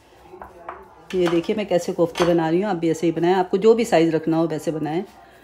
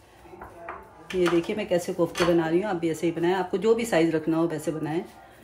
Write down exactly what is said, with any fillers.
ये देखिए मैं कैसे कोफ्ते बना रही हूँ, आप भी ऐसे ही बनाएं। आपको जो भी साइज़ रखना हो वैसे बनाएं।